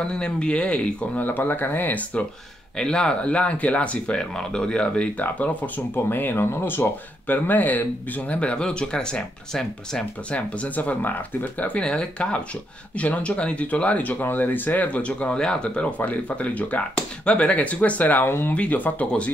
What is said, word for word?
in N B A con la pallacanestro, e là, là anche là si fermano, devo dire la verità, però forse un po' meno, non lo so. Per me bisognerebbe davvero giocare sempre, sempre, sempre, sempre, senza fermarti, perché alla fine è calcio. Dice, non giocano i titolari, giocano le riserve, giocano le altre, però fateli giocare. Vabbè ragazzi, questo era un video fatto così.